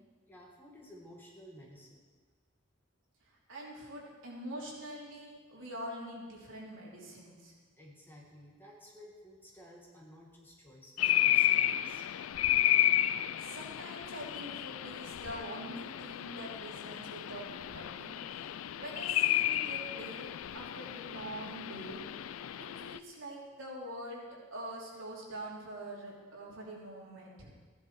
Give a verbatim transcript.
Yeah, food is emotional medicine. And food emotionally, we all need different medicines. Exactly. That's when food styles are not just choices, but stories. Sometimes I think food is the only thing that listens without talking. When I sit with a plate after a long day, it feels like the world uh, slows down for uh, for a moment.